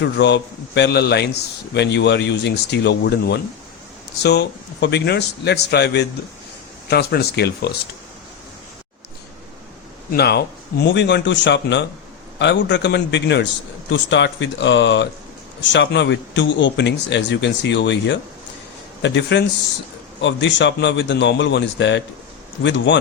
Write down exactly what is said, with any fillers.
to draw parallel lines when you are using steel or wooden one. So for beginners, let's try with transparent scale first. Now moving on to sharpener, I would recommend beginners to start with a sharpener with two openings, as you can see over here. The difference of this sharpener with the normal one is that with one